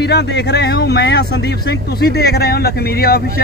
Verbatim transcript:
ਤਸਵੀਰਾਂ ਦੇਖ ਰਹੇ ਹੋ, ਮੈਂ ਹਾਂ ਸੰਦੀਪ ਸਿੰਘ, ਤੁਸੀਂ ਦੇਖ ਰਹੇ ਹੋ ਲਖਮੀਰੀ ਆਫੀਸ਼ੀਅਲ।